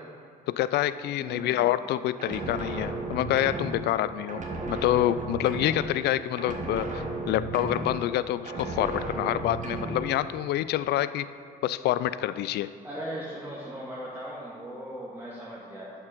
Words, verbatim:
तो कहता है कि नहीं भैया और तो कोई तरीका नहीं है। तो मैं कहा यार तुम बेकार आदमी हो, मैं तो मतलब ये क्या तरीका है कि मतलब लैपटॉप अगर बंद हो गया तो उसको फॉर्मेट करना हर बात में, मतलब यहाँ तो वही चल रहा है कि बस फॉर्मेट कर दीजिए। अरे सुनो सुनो, मैं बताऊं, वो मैं समझ गया।